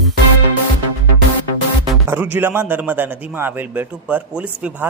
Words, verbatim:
ભરૂચ જિલ્લામાં નર્મદા નદીમાં આવેલ બેટ ઉપર પોલીસ વિભાગ